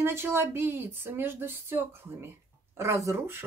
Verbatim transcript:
И начала биться между стеклами, разрушила